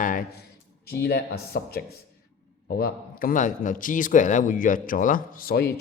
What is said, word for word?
誒 G 咧 are subjects。好啦，咁啊，然後 G square 咧會弱咗啦，所以